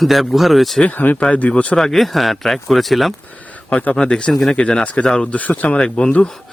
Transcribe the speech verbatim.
দেবগুহা রয়েছে, আমি প্রায় দুই বছর আগে ট্র্যাক করেছিলাম, হয়তো আপনারা দেখছেন কিনা কে জানে। আজকে যাওয়ার উদ্দেশ্য হচ্ছে আমার এক বন্ধু